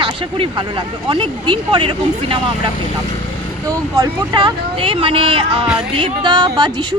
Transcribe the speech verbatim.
আশা করি ভালো লাগবে। অনেক দিন পর এরকম সিনেমা আমরা পেলাম। তো গল্পটাতে মানে দেবদা বা যিশু